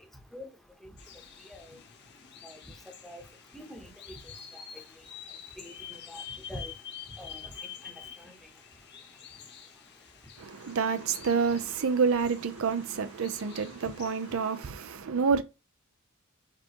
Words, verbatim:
explore the potential of A I uh, to surpass human intelligence rapidly, uh, creating a gap without uh, its understanding. That's the singularity concept, isn't it? The point of no